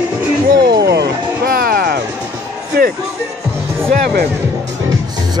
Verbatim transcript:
four, five, six, seven,